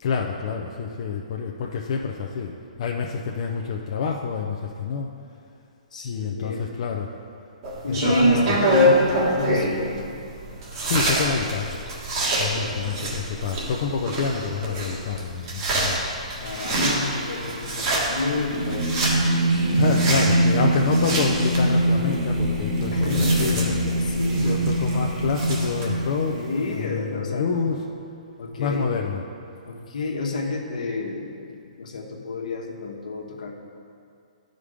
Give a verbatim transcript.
Claro, claro, sí, sí, porque siempre es así. Hay meses que tienes mucho trabajo, hay meses que no. Sí, entonces, bien. Claro. Sí, se puede evitar. Toca un poco el piano, pero no puede evitar. Claro, claro, aunque no toco gitana flamenca, porque soy por el estilo. Yo toco más clásico, rock, blues, okay. Más moderno. Ok, o sea que te, o sea, tú podrías no, todo tocar